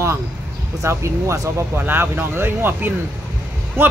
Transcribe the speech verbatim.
น้องผู้สาวปินงัวสปปลาวพี่น้องเอ้ยงัวปิน